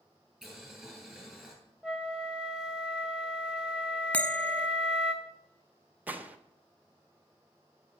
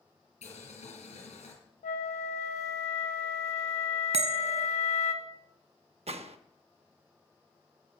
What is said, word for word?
(no speech)